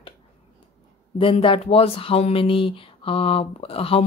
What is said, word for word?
Then that was how many, uh, how